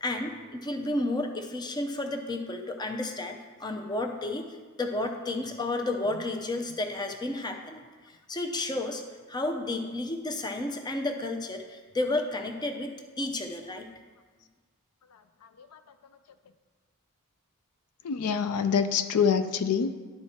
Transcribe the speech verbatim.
and it will be more efficient for the people to understand on what day the what things or the what rituals that has been happening. So it shows how deeply the science and the culture they were connected with each other, right? Yeah, that's true actually.